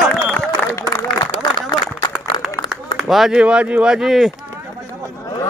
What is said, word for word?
वाह जी वाह जी वाह जी।